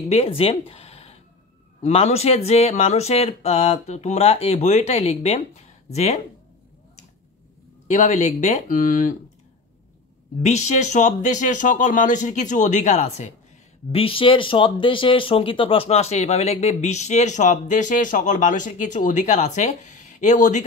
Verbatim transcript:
লিখবে যে মানুষের যে মানুষের তোমরা এই বইটাই লিখবে যে এভাবে লিখবে বিশ্বের সব দেশের সকল মানুষের কিছু অধিকার আছে। বিশ্বের সব দেশের সংক্ষিপ্ত প্রশ্ন আসে এভাবে লিখবে বিশ্বের সব দেশের সকল মানুষের কিছু অধিকার আছে। এই অধিকার